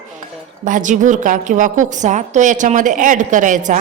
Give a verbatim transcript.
भाजी भुरका किंवा कुकसा तो याच्यामध्ये ॲड करायचा.